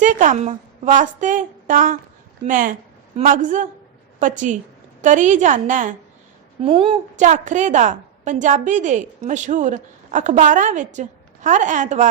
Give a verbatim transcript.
ਸੱਚੇ ਕੰਮ ਵਾਸਤੇ ਤਾਂ ਮੈਂ ਮਗਜ਼ ਪੱਚੀ ਕਰੀ ਜਾਨਾ। ਮੂੰਹ ਝਾਖਰੇ ਦਾ ਪੰਜਾਬੀ ਦੇ ਮਸ਼ਹੂਰ ਅਖਬਾਰਾਂ ਵਿੱਚ ਹਰ ਐਤਵਾਰ